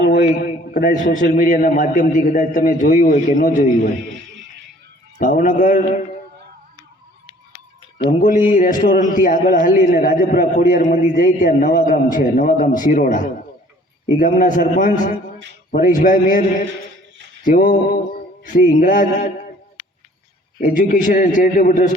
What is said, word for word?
હોય કદાચ સોશિયલ મીડિયાના માધ્યમથી કદાચ તમે જોયું હોય કે ન જોયું હોય, ભાવનગર રંગોલી રેસ્ટોરન્ટથી આગળ હાલીને રાજપરા ખોડિયાર મંદિર જઈ ત્યાં નવા ગામ છે, નવા ગામ શિરોડા. એ ગામના સરપંચ પરેશભાઈ મેર, જેઓ Shri Hinglaj education and charitable trust